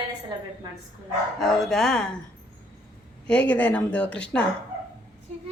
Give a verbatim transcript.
Celebrate ಮಾಡಿಸ್ಕೊಂಡು. ಹೌದಾ, ಹೇಗಿದೆ ನಮ್ಮದು ಕೃಷ್ಣ?